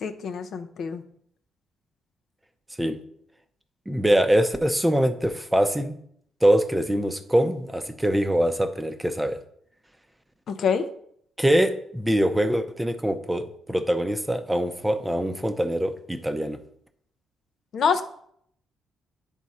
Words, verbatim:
Sí, tiene sentido. Sí. Vea, esta es sumamente fácil. Todos crecimos con, así que fijo, vas a tener que saber. Ok. ¿Qué videojuego tiene como po- protagonista a un, fo- a un fontanero italiano? No,